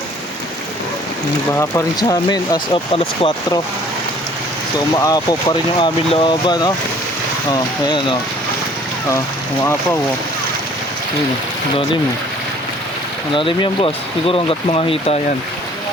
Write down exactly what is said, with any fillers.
Baha pa rin sa amin as of alas kwatro. So maapaw pa rin yung aming looban, no? Oh, ayan, oh. Oh, maapaw, oh. Ayan, lalim, oh. Lalim yan, boss. Siguro hanggat mga hita yan.